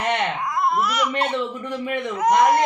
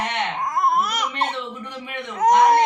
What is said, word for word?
গুড্ডুকে মেরে দেবো, গুড্ডুকে মেরে দেবো।